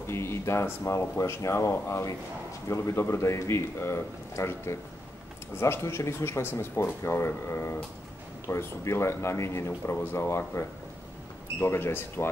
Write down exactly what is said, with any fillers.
i, i danas malo pojašnjavao, ali bilo bi dobro da i vi uh, kažete zašto jučer nisu išle es em es poruke ove uh, koje su bile namijenjene upravo za ovakve događaje, situacije.